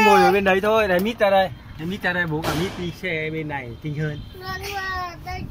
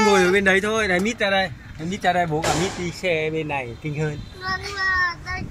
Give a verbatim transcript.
Ngồi ở bên đấy thôi, này mít ra đây, mít ra đây, bố cả mít đi xe bên này kinh hơn.